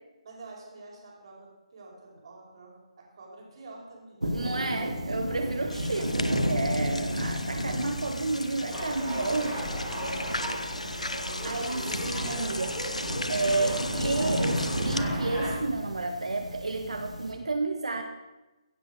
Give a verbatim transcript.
Mas eu acho que eu ia achar a prova pior também. Ó, a, prova, a cobra pior também. Não é? Eu prefiro o X, porque é atacar uma cobra no meio, vai ser muito. E esse meu namorado da época, ele tava com muita amizade